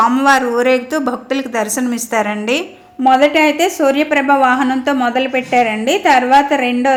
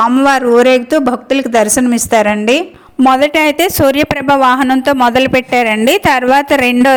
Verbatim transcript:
అమ్మవారు ఊరేగుతూ భక్తులకు దర్శనమిస్తారండి. మొదట అయితే సూర్యప్రభ వాహనంతో మొదలు పెట్టారండి. తర్వాత రెండో